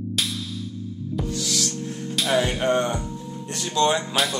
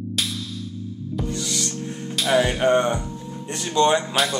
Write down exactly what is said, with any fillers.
Alright, uh, this is your boy, Michael